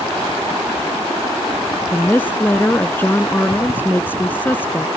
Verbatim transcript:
The missed letter of John Arnold makes me suspect